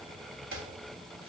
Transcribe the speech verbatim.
(no speech)